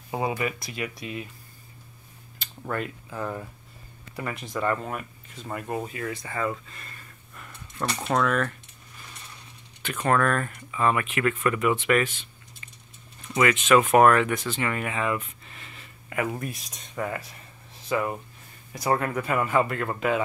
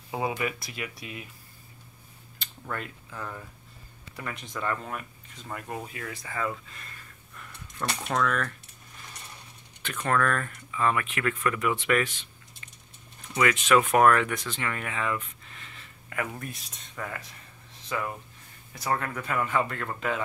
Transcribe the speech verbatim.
a little bit to get the right uh, dimensions that I want, because my goal here is to have from corner to corner um, a cubic foot of build space, which so far this is going to have at least that. So it's all going to depend on how big of a bed